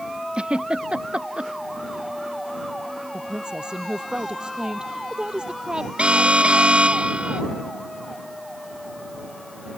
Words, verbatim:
The princess, in her fright, exclaimed, "That is the crab."